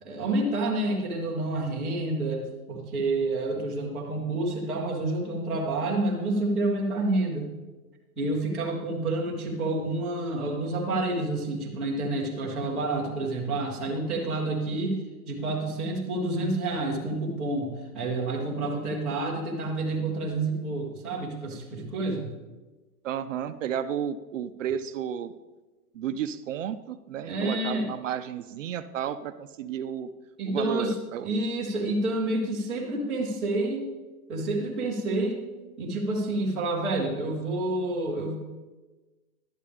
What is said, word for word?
é, aumentar, né, querendo ou não, a renda, porque eu estou estudando para concurso e tal, mas hoje eu tenho um trabalho, mas mesmo assim eu queria aumentar a renda. E eu ficava comprando, tipo, alguma, alguns aparelhos, assim, tipo, na internet, que eu achava barato, por exemplo. Ah, saiu um teclado aqui de quatrocentos por duzentos reais, com cupom. Aí eu ia lá e comprava o teclado e tentava vender por trezentos e pouco, sabe? Tipo, esse tipo de coisa. Aham, pegava o, o preço do desconto, né? Colocava uma É, margenzinha tal para conseguir o, o então, valor. eu- isso, então eu meio que sempre pensei, eu sempre pensei em, tipo assim, falar, velho, eu vou, eu